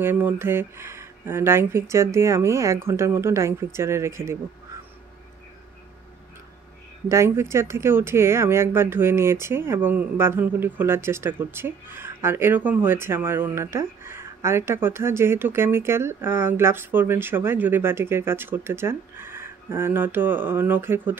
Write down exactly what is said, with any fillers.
এর মধ্যে dyeing picture দিয়ে আমি এক ঘন্টার মতো ডাইং পিকচারে রেখে দেব। ডাইং পিকচার থেকে উঠিয়ে আমি একবার ধুয়ে নিয়েছি এবং বাঁধনগুলি খোলার চেষ্টা করছি, আর এরকম হয়েছে আমার ওড়নাটা। আরেকটা কথা, যেহেতু কেমিক্যাল, গ্লাভস পরবেন সবাই যদি বাটিকের কাজ করতে চান, নয়তো নখের ক্ষতি